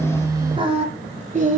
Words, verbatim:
Papi.